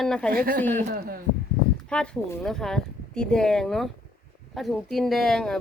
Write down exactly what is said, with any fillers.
นะคะ เอฟ ซี ผ้าถุงนะคะตีนแดงเนาะผ้าถุงตีนแดงอ่ะ